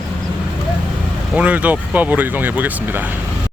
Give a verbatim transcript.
오늘도 풋밥으로 이동해 보겠습니다.